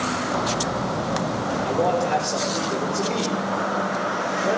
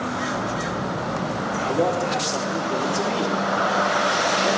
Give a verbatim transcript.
I want to have something given to me.